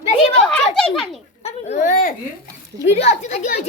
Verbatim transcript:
বেশি বলছো এখানে ভিডিও হচ্ছে তো কি হয়েছে